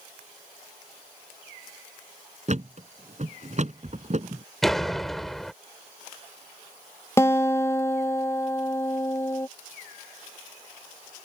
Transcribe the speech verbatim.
(no speech)